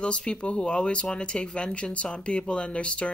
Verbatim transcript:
Those people who always want to take vengeance on people and they're stirring